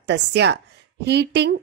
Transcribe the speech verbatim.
तस्य heating